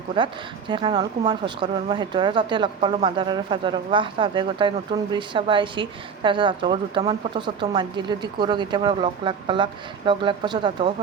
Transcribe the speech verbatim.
কুকুৰাত সেইখন হ'ল কুমাৰ ভাস্কৰ বৰ্মা সেইটো আৰু তাতে লগ পালোঁ মাদাৰ আৰু ফাদাৰক বাহ তাতে গোটাই নতুন ব্ৰিজ চাব আহিছি তাৰপিছত তাহাঁতকো দুটামান ফটো চটো মাৰি দিলোঁ টিকুৰো কেতিয়াবা লগ লাগ পালাক লগ লাগ পাছত তাহাঁতকো